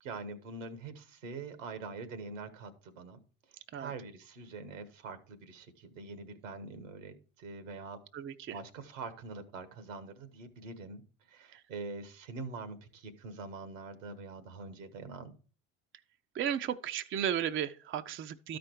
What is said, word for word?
Yani, bunların hepsi ayrı ayrı deneyimler kattı bana. Her Evet. birisi üzerine farklı bir şekilde yeni bir benliğimi öğretti veya Tabii ki. başka farkındalıklar kazandırdı diyebilirim. Eee, senin var mı peki yakın zamanlarda veya daha önceye dayanan? Benim çok küçüklüğümde böyle bir haksızlık